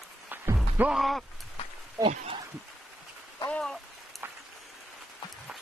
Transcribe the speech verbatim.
Ah! Oh! Oh!